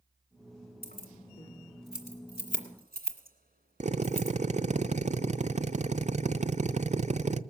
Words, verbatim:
(no speech)